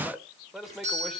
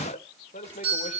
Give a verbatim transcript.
Let, let us make a wish.